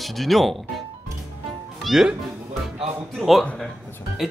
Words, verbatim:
지디냐? 예? 아 못 들어. 어?